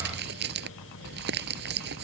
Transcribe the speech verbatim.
(no speech)